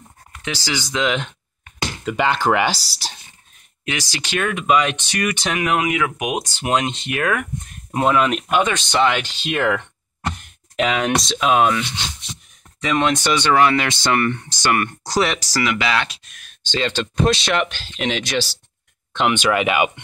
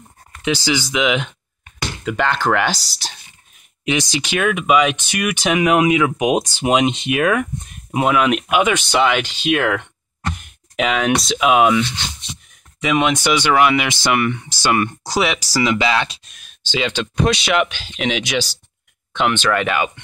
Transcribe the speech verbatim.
this is the, the backrest. It is secured by two ten millimeter bolts, one here and one on the other side here. And um, then once those are on, there's some, some clips in the back. So you have to push up and it just comes right out.